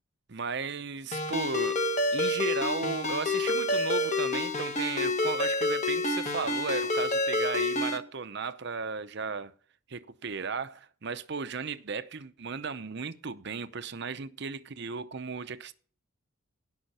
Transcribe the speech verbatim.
Mas, pô, em geral, eu assisti muito novo também, então tem, eu acho que é bem o que você falou, era o caso pegar aí e maratonar pra já recuperar. Mas, pô, o Johnny Depp manda muito bem o personagem que ele criou como Jack